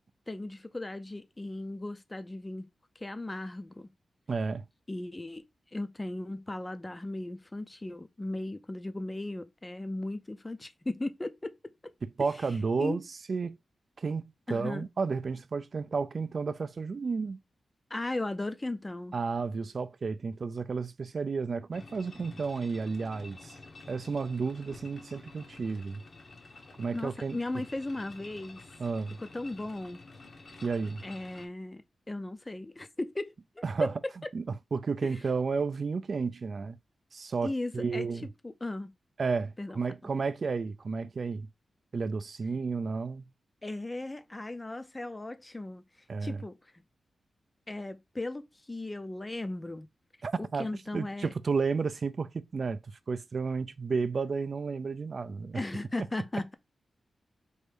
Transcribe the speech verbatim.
tenho dificuldade em gostar de vinho porque é amargo. É, E eu tenho um paladar meio infantil. Meio, quando eu digo meio, é muito infantil. pipoca E- doce, quentão. Aham. Ah, de repente você pode tentar o quentão da festa junina. Ah, eu adoro quentão. Ah, viu só? Porque aí tem todas aquelas especiarias, né? Como é que faz o quentão aí, aliás? Essa é uma dúvida, assim, sempre que eu tive. Como é que é o Nossa, minha mãe quentão? fez uma vez, Ah, ficou tão bom. e aí? É, eu não sei. Porque o quentão é o vinho quente, né? Só Isso, é que... tipo. Ah, É, perdão, como é, fala. como é que é aí? Como é que é aí? Ele é docinho, não? É, ai, nossa, é ótimo. É. Tipo, é, pelo que eu lembro, o quentão Tipo, é. tu lembra assim porque, né, tu ficou extremamente bêbada e não lembra de nada, né?